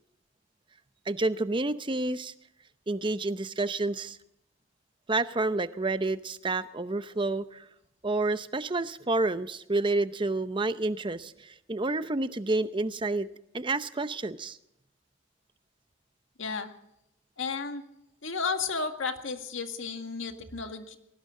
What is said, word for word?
I join communities, engage in discussions platforms like Reddit, Stack Overflow, or specialized forums related to my interests in order for me to gain insight and ask questions. Yeah. And do you also practice using new technology